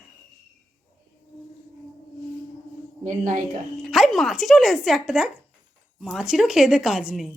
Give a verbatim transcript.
Main নায়িকা। High মাছি চলে এসছে একটা, দেখ মাছিরও খেয়ে দে কাজ নেই।